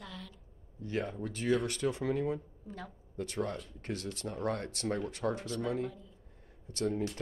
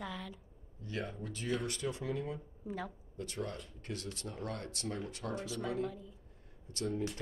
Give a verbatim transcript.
Bad. Yeah. Would you ever steal from anyone? No. That's right, because it's not right. Somebody works hard Where's for their money. money. It's underneath